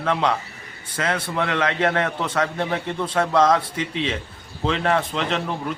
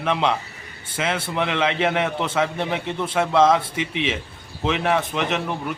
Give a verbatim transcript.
નામાં સેન્સ મને લાગ્યા ને તો સાહેબને મેં કીધું સાહેબ આ સ્થિતિએ કોઈના સ્વજનનું મૃત્યુ